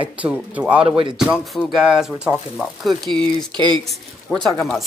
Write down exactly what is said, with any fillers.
to through all the way to junk food, guys. We're talking about cookies, cakes. We're talking about